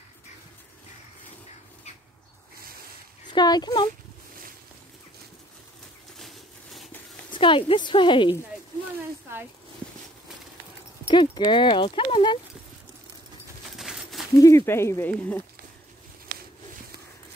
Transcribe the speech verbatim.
Sky, come on. Sky, this way. No, come on then, Sky. Good girl. Come on then. You baby.